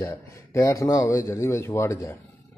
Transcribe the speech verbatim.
TET ਨਾ ਹੋਵੇ ਜਲੀ ਵਿੱਚ ਵੜ ਜਾਏ।